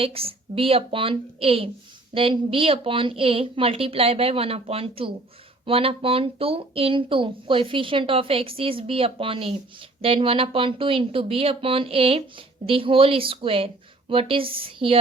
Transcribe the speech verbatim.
x b upon a. Then b upon a multiply by one upon two. one upon two into coefficient of x is b upon a. Then one upon two into b upon a, the whole square. What is here?